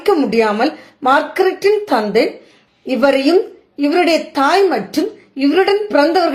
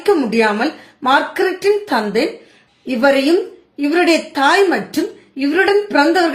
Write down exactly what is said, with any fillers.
முடியாமல் மார்கரெட்டின் தந்தை இவரையும் இவருடைய தாய் மற்றும் இவருடன் பிறந்தவர்கள்